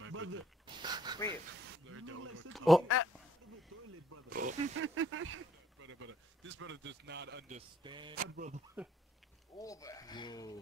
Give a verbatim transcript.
Wait. Oh. Uh. Oh. Brother, brother. This brother does not understand. Brother. Whoa.